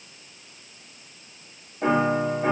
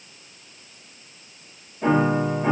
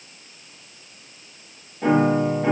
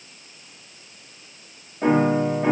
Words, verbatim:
(no speech)